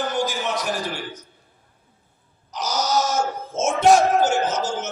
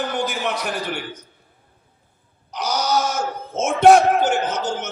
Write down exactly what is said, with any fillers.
নদীর মাঝখানে চলে গেছে। আর হঠাৎ করে ভাদর